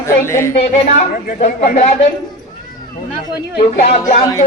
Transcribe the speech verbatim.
एक दिन दे देना, दस पंद्रह दिन, क्योंकि आप जानते